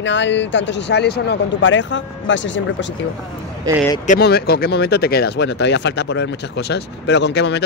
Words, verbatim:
Al final, tanto si sales o no con tu pareja, va a ser siempre positivo. Eh, ¿qué ¿Con qué momento te quedas? Bueno, todavía falta por ver muchas cosas, pero ¿con qué momento